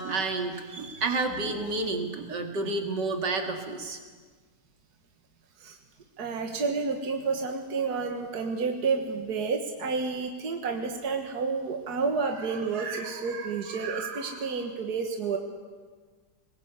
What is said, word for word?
I I have been meaning uh, to read more biographies. I'm actually looking for something on conjunctive base. I think understand how how our brain works is so crucial, especially in today's world.